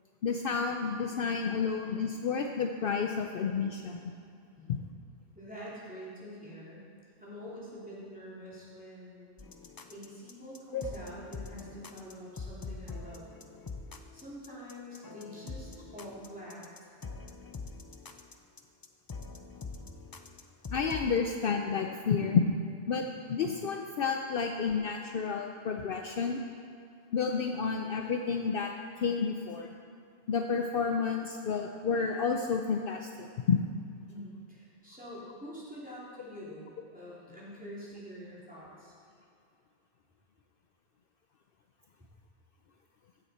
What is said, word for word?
The sound design alone is worth the price of admission. That's great to hear. I'm always a bit nervous when a sequel comes out that has to follow up something I love. Sometimes they just fall flat. I understand that fear, but this one felt like a natural progression, building on everything that came before. The performance were were also fantastic. Mhm. So, who stood out to you? Um, I'm curious to hear your thoughts.